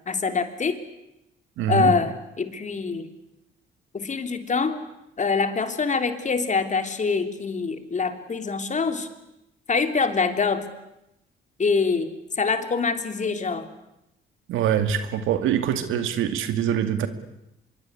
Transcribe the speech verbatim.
à s'adapter. Mhm. Euh, et puis, au fil du temps, euh, la personne avec qui elle s'est attachée et qui l'a prise en charge, failli perdre la garde. Et ça l'a traumatisée, genre. Ouais, je comprends. Écoute, euh, je suis, je suis désolé de ta